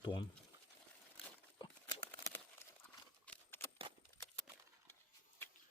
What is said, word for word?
тонн.